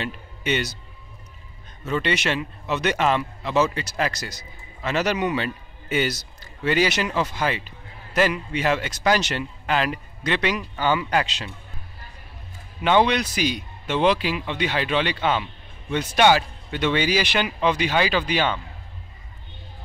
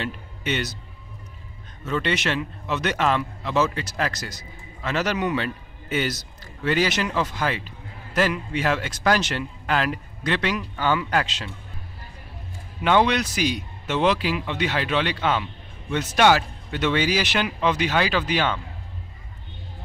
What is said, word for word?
is rotation of the arm about its axis. Another movement is variation of height. Then we have expansion and gripping arm action. Now we'll see the working of the hydraulic arm. We'll start with the variation of the height of the arm.